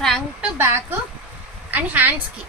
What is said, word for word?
front back and hands కి